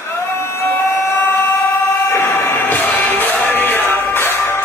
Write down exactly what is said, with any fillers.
(no speech)